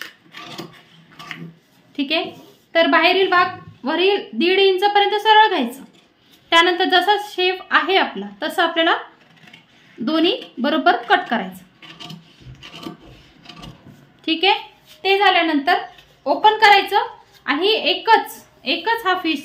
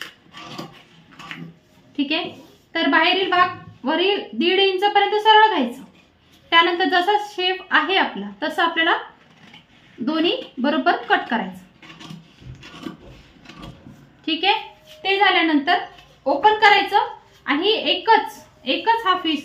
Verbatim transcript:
ठीक आहे. तर बाहेरील भाग वरील दीड इंच पर्यंत सरळ घ्यायचं. त्यानंतर जसा शेप आहे आपला तसं आपल्याला दोन्ही बरोबर कट करायचं. ठीक आहे. ते झाल्यानंतर ओपन करायचं आणि एकच एकच हा पीस